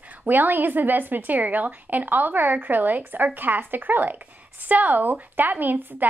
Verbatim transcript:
We only use the best material, and all of our acrylics are cast acrylic. So that means that